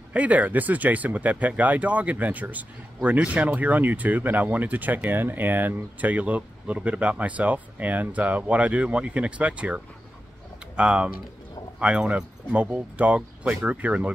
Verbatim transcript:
Hey there, this is Jason with That Pet Guy Dog Adventures. We're a new channel here on YouTube, and I wanted to check in and tell you a little, little bit about myself and uh, what I do and what you can expect here. Um, I own a mobile dog play group here in